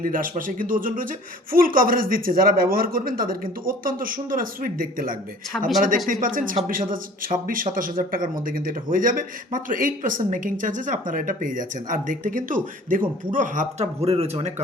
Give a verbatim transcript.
আশপাশে কিন্তু ওজন রয়েছে, ফুল কভারেজ দিচ্ছে। যারা ব্যবহার করবেন তাদের কিন্তু অত্যন্ত সুন্দর আর সুইট দেখতে লাগবে। আপনারা দেখতেই পাচ্ছেন ছাব্বিশ হাজার ছাব্বিশ সাতাশ হাজার টাকার মধ্যে কিন্তু এটা হয়ে যাবে মাত্র এইট পার্সেন্ট মেকিং চার্জেস আপনারা এটা পেয়ে যাচ্ছেন। আর দেখতে কিন্তু দেখুন পুরো হাতটা ভরে রয়েছে, অনেক